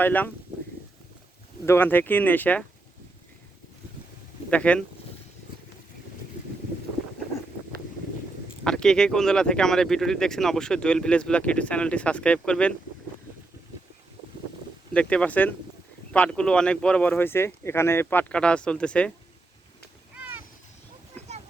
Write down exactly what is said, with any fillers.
পাইলাম দোকান থেকে কিনে এসে। দেখেন আর কে কে কোন জেলা থেকে আমার এই ভিডিওটি দেখছেন অবশ্যই জুয়েল ভিলেজ ব্লগ ইউটিউব চ্যানেলটি সাবস্ক্রাইব করবেন। দেখতে পাচ্ছেন পাটগুলো অনেক বড় বড় হয়েছে, এখানে পাট কাটা চলতেছে।